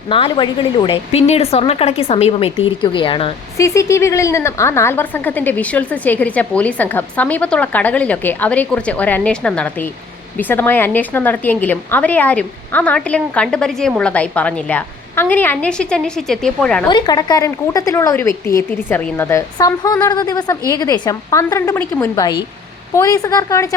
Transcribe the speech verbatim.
നാല് വഴികളിലൂടെ പിന്നീട് സ്വർണ്ണക്കടയ്ക്ക് സമീപം എത്തിയിരിക്കുകയാണ്. സി സി ടി വികളിൽ നിന്നും ആ നാൽവർ സംഘത്തിന്റെ വിഷ്വൽസ് ശേഖരിച്ച പോലീസ് സംഘം സമീപത്തുള്ള കടകളിലൊക്കെ അവരെക്കുറിച്ച് ഒരു അന്വേഷണം നടത്തി. വിശദമായ അന്വേഷണം നടത്തിയെങ്കിലും അവരെ ആരും ആ നാട്ടിലെങ്ങും കണ്ടുപരിചയമുള്ളതായി പറഞ്ഞില്ല. അങ്ങനെ അന്വേഷിച്ചന്വേഷിച്ചെത്തിയപ്പോഴാണ് ഒരു കടക്കാരൻ കൂട്ടത്തിലുള്ള ഒരു വ്യക്തിയെ തിരിച്ചറിയുന്നത്. സംഭവം നടന്ന ദിവസം ഏകദേശം പന്ത്രണ്ട് മണിക്ക് മുൻപായി പോലീസുകാർ കാണിച്ച